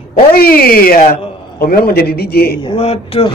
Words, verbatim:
Oh iya, Om Yon mau jadi D J. Waduh.